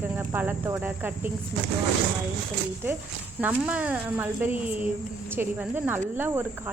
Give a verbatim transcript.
இருக்குங்க, பழத்தோட கட்டிங்ஸ் மட்டும் அந்த மாதிரின்னு சொல்லிட்டு. நம்ம மல்பெரி செடி வந்து நல்லா ஒரு